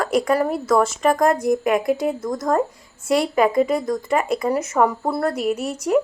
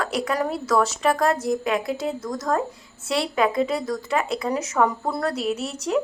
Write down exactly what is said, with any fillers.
এখানে আমি দশ টাকা যে প্যাকেটের দুধ হয় সেই প্যাকেটের দুধটা এখানে সম্পূর্ণ দিয়ে দিয়েছি।